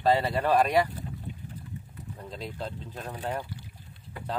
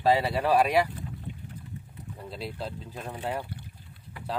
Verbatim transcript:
tayo nag ano, area ng ganito adventure naman tayo.